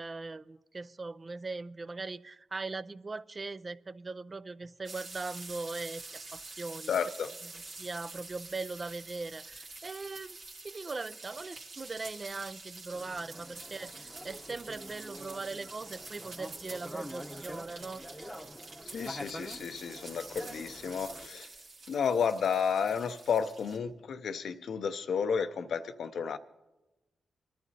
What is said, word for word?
ehm, che so, un esempio, magari hai la T V accesa, è capitato proprio che stai guardando e ti appassioni, Certo. sia proprio bello da vedere. E ti dico la verità, non escluderei neanche di provare, ma perché è sempre bello provare le cose e poi poter dire la propria opinione, no? Sì, sì, sì, sì, sì, sono d'accordissimo. No, guarda, è uno sport comunque che sei tu da solo che competi contro un altro.